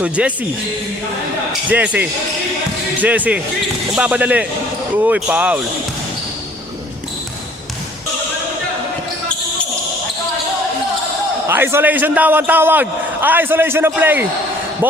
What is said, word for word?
So, Jesse. Jesse. Jesse. Nagbapadali. Uy, foul. Isolation daw ang tawag. Isolation ng play.